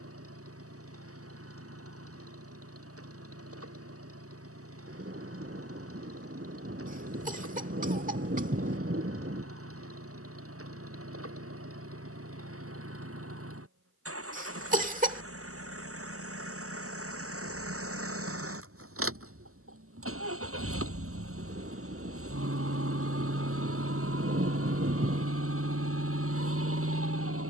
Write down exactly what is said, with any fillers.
(no speech)